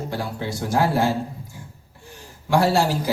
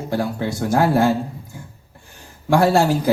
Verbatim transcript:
walang personalan. Mahal namin kayo.